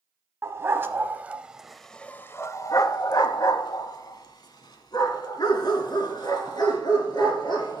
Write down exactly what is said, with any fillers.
(no speech)